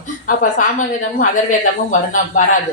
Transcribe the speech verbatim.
அப்போ சாம வேதமும் அதர் வேதமும் வரணும் வராது.